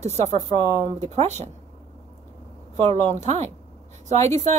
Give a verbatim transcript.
to suffer from depression for a long time. So I decided